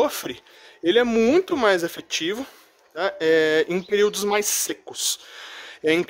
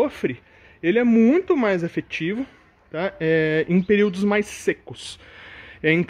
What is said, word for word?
enxofre, ele é muito mais efetivo, tá? É, em períodos mais secos. É, em,